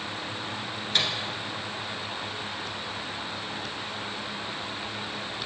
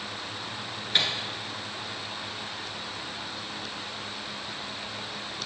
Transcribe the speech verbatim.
(no speech)